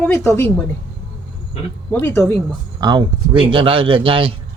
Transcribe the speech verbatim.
ว่ามีตัววิ่งบ่นี่ว่ามีตัววิ่งบ่เอาวิ่งจังได้เลือดใหญ่